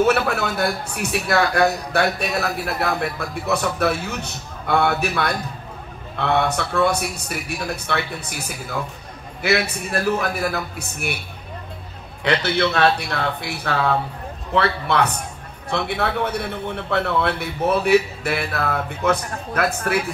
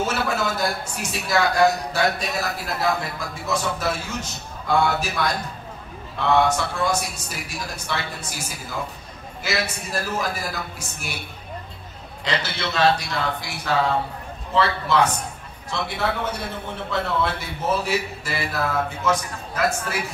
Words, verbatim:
Noong unang panahon, dahil sisig nga, uh, dahil tenga lang ginagamit, but because of the huge uh, demand uh, sa crossing street, dito nag-start yung sisig, no? Ngayon, sinaluan nila ng pisngi. Ito yung ating uh, face, um, pork mask. So, ang ginagawa nila noong unang panahon, they boiled it, then uh, because that street is